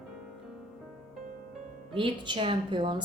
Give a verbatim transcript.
від Champions